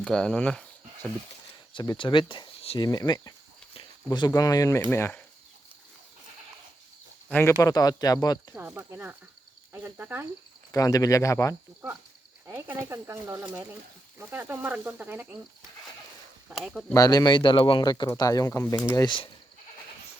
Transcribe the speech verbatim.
Ka ano na, sabit, sabit-sabit si Meme. Busog ang ngayon Meme ah. Hanggang paro taot tiabot. Sabak na. Ay kantakay. Kang debilya gahapon? Ko. Ay kanay kang kang lola mering. Maka na tong maragon takay na king. Paikot. Bali may dalawang rekro tayong kambing guys.